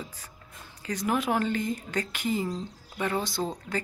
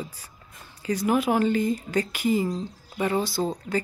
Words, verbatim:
He's not only the king, but also the